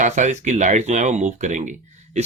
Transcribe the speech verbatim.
साथ साथ इसकी लाइट जो है वो मूव करेंगी।